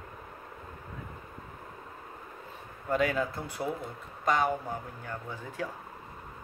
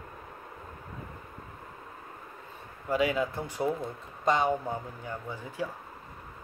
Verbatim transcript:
Và đây là thông số của cái bao mà mình vừa giới thiệu.